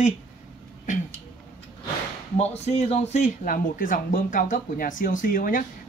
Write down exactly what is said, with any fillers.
Mẫu Seongsi là một cái dòng bơm cao cấp của nhà Seongsi các bác nhé.